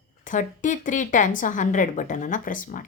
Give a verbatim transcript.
Thirty three times hundred ಬಟನನ್ನು press ಮಾಡಿ.